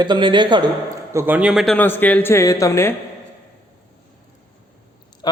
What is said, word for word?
તમને દેખાડું તો ગોનિયોમીટરનો સ્કેલ છે એ તમને